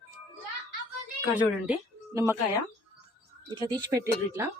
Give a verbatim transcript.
ఇక్కడ చూడండి నిమ్మకాయ ఇట్లా తీసి పెట్టారు ఇట్లా